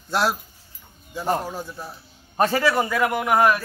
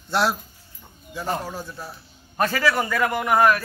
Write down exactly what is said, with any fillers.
যাই হোক দেনা পাওনা যেটা হ্যাঁ সেটাই কোন দেনা পাওনা হয়